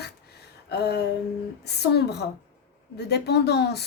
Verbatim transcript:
euh, sombre, de dépendance,